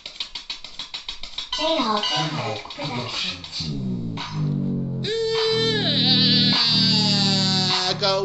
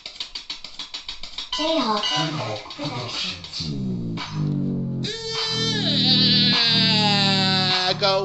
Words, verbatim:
Jayhawk Productions. Go.